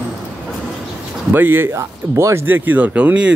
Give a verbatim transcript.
ভাই এই বয়স দিয়ে কি দরকার, উনি